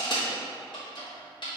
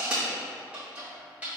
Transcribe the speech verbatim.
(no speech)